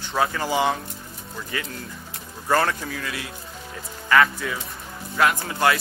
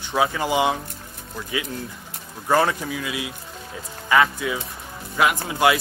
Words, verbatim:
trucking along. We're getting, we're growing a community. It's active. We've gotten some advice